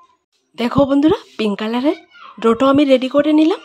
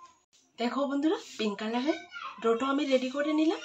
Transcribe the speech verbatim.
দেখো বন্ধুরা পিঙ্ক কালারের ডোটো আমি রেডি করে নিলাম।